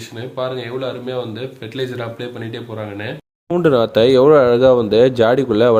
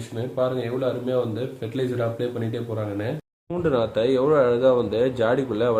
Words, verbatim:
பாருங்கள் எவ்வளோ அருமையாக வந்து ஃபெர்டிலைசர் அப்ளை பண்ணிகிட்டே போகிறாங்கன்னு. பூண்டு நாற்றை எவ்வளோ அழகாக வந்து ஜாடிக்குள்ளே